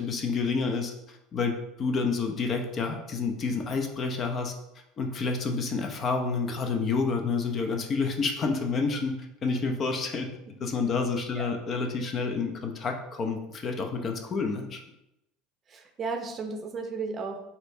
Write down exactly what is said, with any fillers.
'n bisschen geringer ist, weil du dann so direkt, ja, diesen diesen Eisbrecher hast und vielleicht so 'n bisschen Erfahrungen grade im Yoga, ne, sind ja ganz viele entspannte Menschen, kann ich mir vorstellen, dass man da so Ja. schneller relativ schnell in Kontakt kommt, vielleicht auch mit ganz coolen Menschen. Ja, das stimmt. Das ist natürlich auch